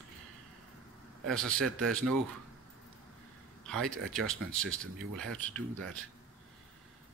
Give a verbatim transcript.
As I said, there's no height adjustment system. You will have to do that